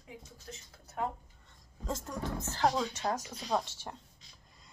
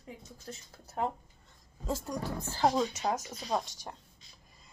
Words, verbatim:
Jak tu ktoś pytał. Jestem tu cały czas, zobaczcie.